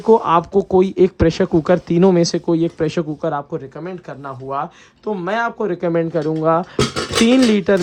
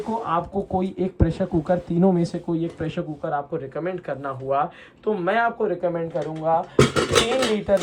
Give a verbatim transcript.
को आपको कोई एक प्रेशर कुकर, तीनों में से कोई एक प्रेशर कुकर आपको रिकमेंड करना हुआ तो मैं आपको रिकमेंड करूँगा तीन लीटर